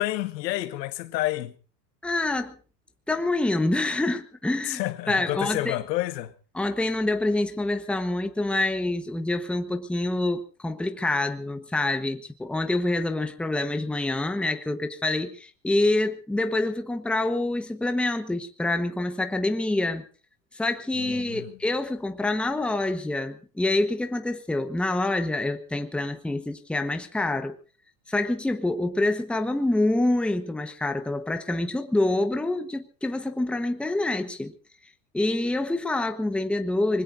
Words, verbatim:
Bem, e aí, como é que você tá aí? Ah, estamos indo. Tá, Aconteceu alguma ontem, coisa? ontem não deu pra gente conversar muito, mas o dia foi um pouquinho complicado, sabe? Tipo, ontem eu fui resolver uns problemas de manhã, né? Aquilo que eu te falei, e depois eu fui comprar os suplementos para mim começar a academia. Só que Hum, eu fui comprar na loja. E aí o que que aconteceu? Na loja eu tenho plena ciência de que é mais caro. Só que, tipo, o preço estava muito mais caro, estava praticamente o dobro de que você comprar na internet. E eu fui falar com o vendedor